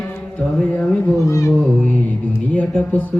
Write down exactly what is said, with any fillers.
তবে আমি বলবো এই দুনিয়াটা পশু